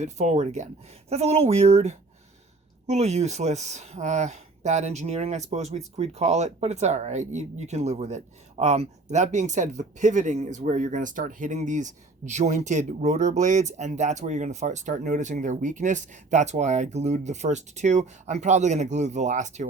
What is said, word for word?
it forward again. So that's a little weird, a little useless, uh, bad engineering, I suppose we'd, we'd call it, but it's all right. You, you can live with it. Um, that being said, the pivoting is where you're going to start hitting these jointed rotor blades, and that's where you're going to start noticing their weakness. That's why I glued the first two. I'm probably going to glue the last two